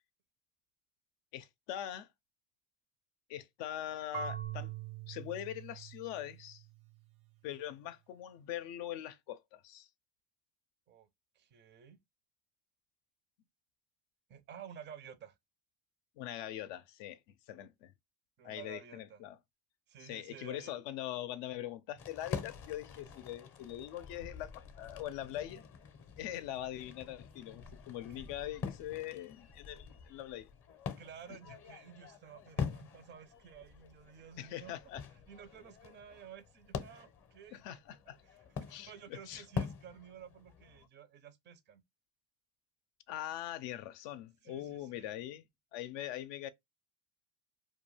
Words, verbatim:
Está, está, tan- se puede ver en las ciudades, pero es más común verlo en las costas. Ok. Eh, Ah, una gaviota. Una gaviota, sí, excelente. Ahí Una le diste en el gaviota. clavo. Sí, Sí, sí, sí. es que por eso, ahí- cuando, cuando me preguntaste el hábitat, yo dije, si le, si le digo que es en la costa o en la playa, eh, la va a adivinar al tiro, porque es como la única ave que se ve en, el, en la playa. Claro, yo que yo estaba, pero puta, ¿sabes qué hay? Yo, Dios mío. Y no conozco nada de aves. Y yo, ah, ok. No, yo creo que sí es carnívora por lo que ello- ellas pescan. Ah, tienes razón. Sí, sí, Uh, mira, sí. ahí, ahí me, ahí me caí.